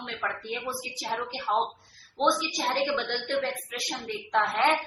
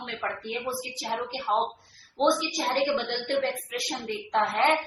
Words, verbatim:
में पड़ती है, वो उसके चेहरों के हाव वो उसके चेहरे के बदलते हुए एक्सप्रेशन देखता है